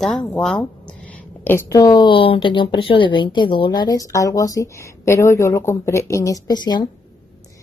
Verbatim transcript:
bonita, wow. Esto tenía un precio de veinte dólares, algo así, pero yo lo compré en especial